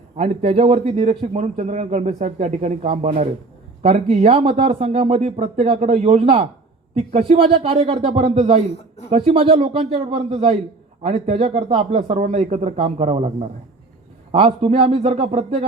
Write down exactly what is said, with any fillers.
आणि त्याच्यावरती निरीक्षक म्हणून चंद्रकांत कळंबे साहेब त्या ठिकाणी काम पाहणार आहेत. कारण की या मतदारसंघामध्ये प्रत्येकाकडे योजना ती कशी माझ्या कार्यकर्त्यापर्यंत जाईल, कशी माझ्या लोकांच्यापर्यंत जाईल आणि त्याच्याकरता आपल्या सर्वांना एकत्र काम करावं लागणार आहे. आज तुम्ही आम्ही जर का प्रत्येक